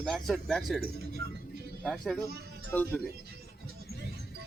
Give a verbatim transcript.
Back side back side back side తగులుతుంది.